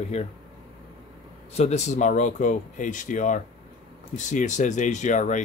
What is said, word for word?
here. So this is my Roku H D R. You see it says H D R right